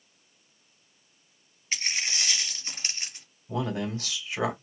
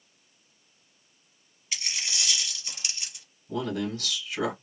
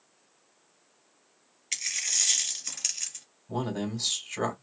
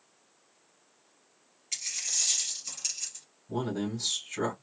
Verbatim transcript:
One of them struck